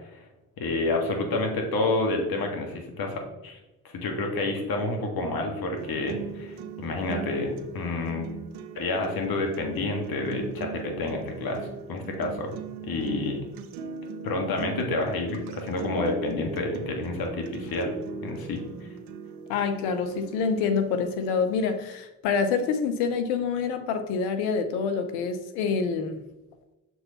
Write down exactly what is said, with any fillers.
eh, absolutamente todo del tema que necesitas. Yo creo que ahí estamos un poco mal porque, imagínate, mmm, estarías siendo dependiente de ChatGPT en este caso, en este caso y prontamente te vas a ir haciendo como dependiente de la inteligencia artificial en sí. Ay, claro, sí lo entiendo por ese lado. Mira, para serte sincera, yo no era partidaria de todo lo que es el